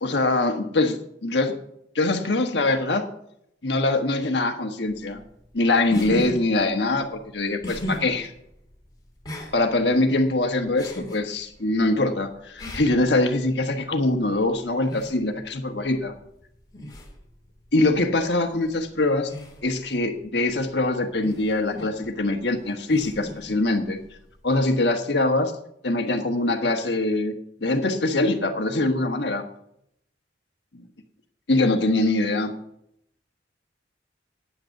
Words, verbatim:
O sea, pues yo, yo esas pruebas, la verdad, no, la, no hice nada a conciencia. Ni la de inglés, ni la de nada, porque yo dije, pues, ¿para qué? Para perder mi tiempo haciendo esto, pues, no importa. Y yo en esa física saqué como uno, dos, una vuelta así, la saqué súper bajita. Y lo que pasaba con esas pruebas es que de esas pruebas dependía la clase que te metían, en física especialmente. O sea, si te las tirabas, te metían como una clase de gente especialita, por decirlo de alguna manera. Y yo no tenía ni idea.